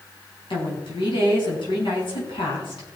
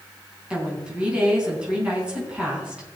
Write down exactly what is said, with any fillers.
And when three days and three nights had passed,